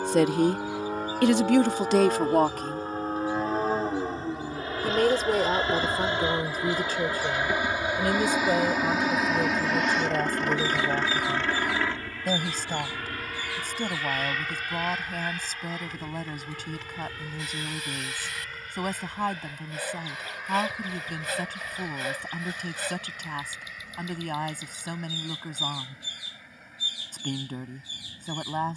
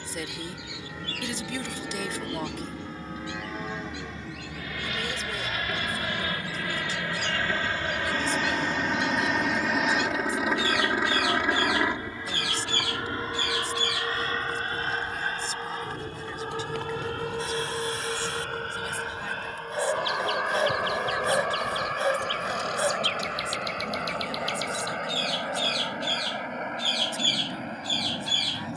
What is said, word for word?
said he. "It is a beautiful day for walking." He made his way out by the front door and through the church yard, and in the square onto the field from which he had asked Lily to walk with him. There he stopped, and stood a while with his broad hands spread over the letters which he had cut in his early days, so as to hide them from the sun. How could he have been such a fool as to undertake such a task under the eyes of so many lookers on? "It's been dirty," so at last